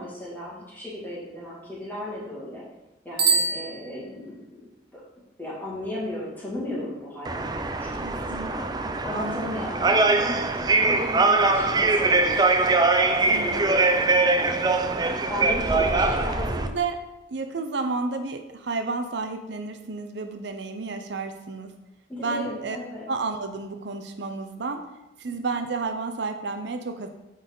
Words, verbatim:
Mesela hiçbir şekilde ayırt edemem. Kedilerle de öyle. Yani, eee, b ya, anlayamıyorum, tanımıyorum bu hayvanları çünkü aslında. Daha tanımayan Alle sieben waren am Ziel mit dem steigt ihr ein, die Türe werden geschlossen, der Zug fährt weiter. Yakın zamanda bir hayvan sahiplenirsiniz ve bu deneyimi yaşarsınız. Ben, eee, evet. Anladım bu konuşmamızdan. Siz bence hayvan sahiplenmeye çok hazır